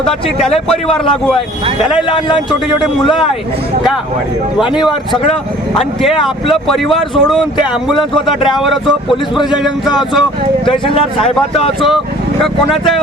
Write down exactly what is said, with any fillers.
त्याला परिवार लागू आहे, त्याला लहान लहान छोटे छोटे मुलं आहे का वाणीवार सगळं, आणि ते आपलं परिवार सोडून ते ॲम्ब्युलन्स होता ड्रायव्हर असो, पोलीस प्रशासनाचा असो, तहसीलदार साहेबाचा असो का कोणाचा